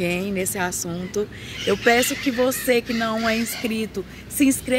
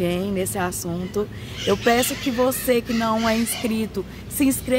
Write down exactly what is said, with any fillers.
nesse assunto. Eu peço que você que não é inscrito, se inscreva.